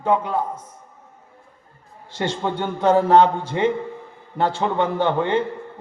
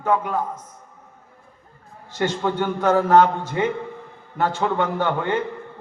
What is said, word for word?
Douglas শেষ পর্যন্ত তারা না বুঝে নাছোড়বান্দা হয়ে